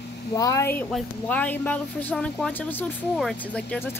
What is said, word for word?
why, like, why in Battle for Sonic Watch Episode four? It's like there's a